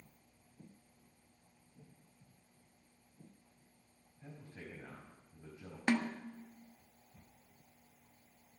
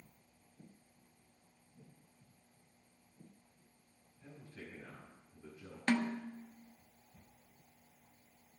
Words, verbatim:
And we'll take it out with a gentle.